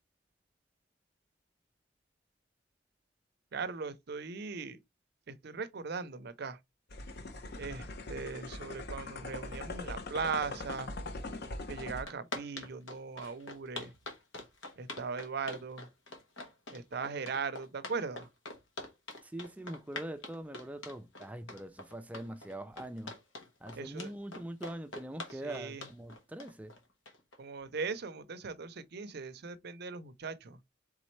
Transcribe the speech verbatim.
Carlos, estoy, estoy recordándome acá, este, sobre cuando nos reuníamos en la plaza, que llegaba Capillo, no, Aure, estaba Eduardo, estaba Gerardo, ¿te acuerdas? Sí, sí, me acuerdo de todo, me acuerdo de todo. Ay, pero eso fue hace demasiados años. Hace Eso, muchos, muchos años teníamos que edad, sí, como trece. como de eso, como trece, catorce, quince, eso depende de los muchachos.